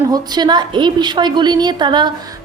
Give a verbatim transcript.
হচ্ছে না, এই বিষয়গুলি নিয়ে তারা